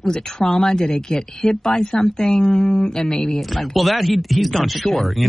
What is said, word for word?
Was it trauma? Did it get hit by something? And maybe it like... Well, that he he's not sure. You